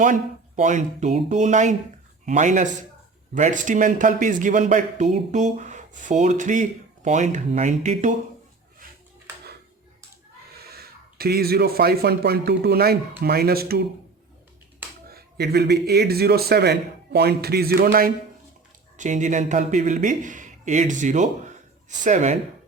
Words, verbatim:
one point two two nine minus wet steam enthalpy is given by two two four three point nine two. three zero five one point two two nine minus two, it will be eight zero seven point three zero nine. Change in enthalpy will be eight zero seven